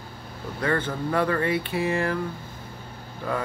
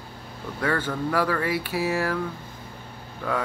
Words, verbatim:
So there's another A C A N. Uh,